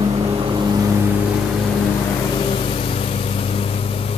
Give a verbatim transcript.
(no speech)